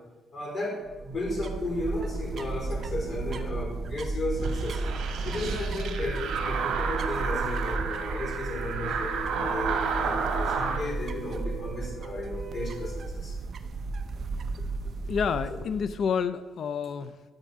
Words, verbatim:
Uh, that builds up to you know see, uh, success and then uh, gets your success. It is not very better. Uh, let's say someone is working on their application, they, they will only always uh, you know taste the success. Yeah, in this world, uh,